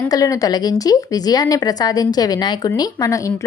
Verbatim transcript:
అడ్డంకులను తొలగించి విజయాన్ని ప్రసాదించే వినాయకుడిని మనం ఇంట్లో